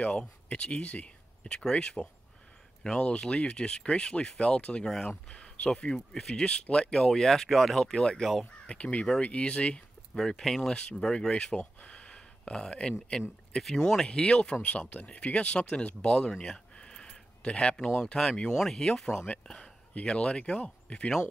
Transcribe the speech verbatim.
it's easy, it's graceful. You know, those leaves just gracefully fell to the ground. So if you if you just let go, you ask God to help you let go, it can be very easy, very painless, and very graceful. Uh, and, and if you want to heal from something, if you got something that's bothering you that happened a long time, you want to heal from it, you got to let it go. If you don't